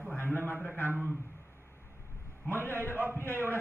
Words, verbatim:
हामीलाई मात्र कानुन मैले अहिले अप्रिय एउटा